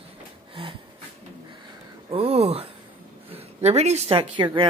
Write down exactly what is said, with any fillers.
Ooh. Liberty's stuck here, Grandma.